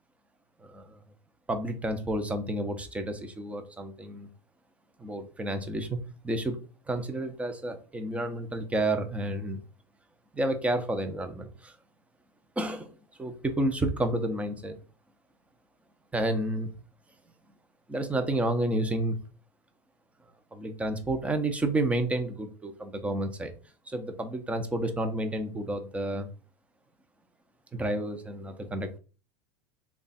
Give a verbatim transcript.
uh, public transport is something about status issue or something about financial issue, they should consider it as a environmental care, and they have a care for the environment. So people should come to that mindset, and there is nothing wrong in using public transport, and it should be maintained good too from the government side. So if the public transport is not maintained good, or the drivers and other conductors